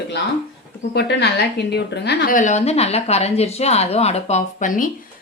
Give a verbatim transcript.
உப்பு போட்டு நல்லா கிண்டி விட்டுருங்க. வெள்ளை வந்து நல்லா கரைஞ்சிருச்சு. அதுவும் அடுப்பு ஆஃப் பண்ணி